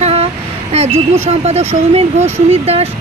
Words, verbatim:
যুগ্ম সম্পাদক সৌমেন ঘোষ, সুমিত দাস,